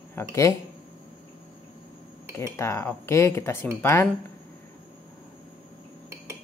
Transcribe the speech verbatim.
Oke. Kita oke, kita simpan.